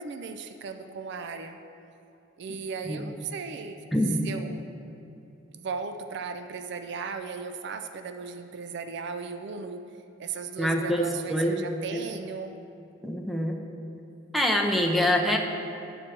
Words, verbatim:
me identificando com a área. E aí eu não sei se eu volto para a área empresarial e aí eu faço pedagogia empresarial e uno essas duas As duas graduações que eu já coisas. tenho. Uhum. É, amiga, é